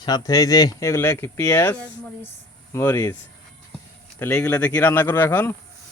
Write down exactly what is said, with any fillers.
সাথে এই যে এগুলো কি পেঁয়াজ মরিচ। তাহলে এইগুলাতে কি রান্না করবো এখন?